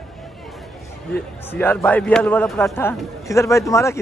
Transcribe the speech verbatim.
ये C R भाई भी आलू वाला पराठा। किधर भाई तुम्हारा?